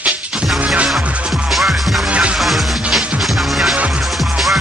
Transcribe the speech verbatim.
(no speech)